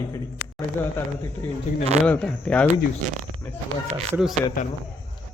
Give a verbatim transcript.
ઘડી આપણે જો અત્યારે તો ઇન્જેક્શન મેળવતા તે આવી ગયું છે અને સમાચાર શરૂ છે અત્યારમાં